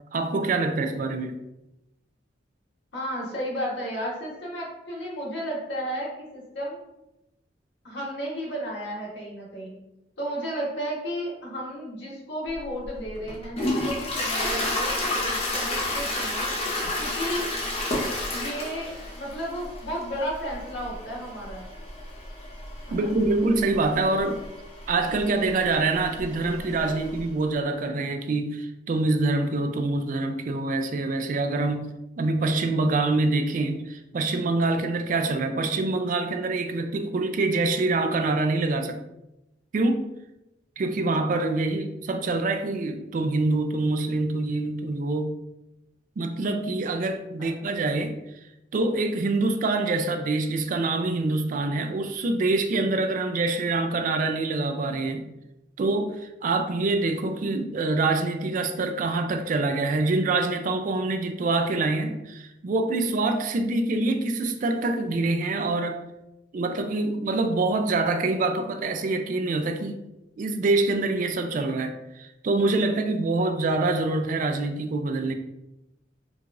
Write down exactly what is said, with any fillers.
आपको क्या लगता है इस बारे में? हाँ सही बात है यार। सिस्टम एक्चुअली मुझे लगता है कि सिस्टम हमने ही बनाया है कहीं ना कहीं। तो मुझे लगता है कि हम जिसको भी वोट दे रहे हैं, जिसको भी चुन रहे हैं, वो सोच समझ के चुने। क्योंकि ये मतलब वो बहुत बड़ा फैसला होता है हमारा। बिल्कुल बिल्कुल सही बात है। और आजकल क्या देखा जा रहा है ना कि धर्म की राजनीति भी बहुत ज्यादा कर रहे हैं कि तुम इस धर्म के हो, तुम उस धर्म के हो, ऐसे वैसे। अगर हम अभी पश्चिम बंगाल में देखें, पश्चिम बंगाल के अंदर क्या चल रहा है? पश्चिम बंगाल के अंदर एक व्यक्ति खुल के जय श्री राम का नारा नहीं लगा सकता। क्यों? क्योंकि वहां पर यही सब चल रहा है कि तुम हिंदू, तुम मुस्लिम, तुम ये, तुम वो। मतलब कि अगर देखा जाए तो एक हिंदुस्तान जैसा देश, जिसका नाम ही हिंदुस्तान है, उस देश के अंदर अगर हम जय श्री राम का नारा नहीं लगा पा रहे हैं, तो आप ये देखो कि अ, राजनीति का स्तर कहाँ तक चला गया है। जिन राजनेताओं को हमने जितवा के लाए हैं, वो अपनी स्वार्थ सिद्धि के लिए किस स्तर तक गिरे हैं। और मतलब कि मतलब बहुत ज्यादा कई बातों का तो ऐसे यकीन नहीं होता कि इस देश के अंदर ये सब चल रहा है। तो मुझे लगता है कि बहुत ज्यादा जरूरत है राजनीति को बदलने की।